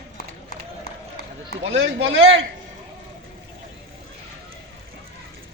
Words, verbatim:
বলে বলে